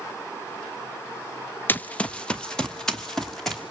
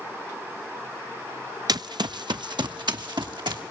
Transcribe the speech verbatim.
(no speech)